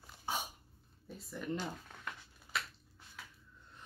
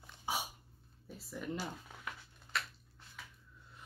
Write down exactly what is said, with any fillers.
Oh, they said no.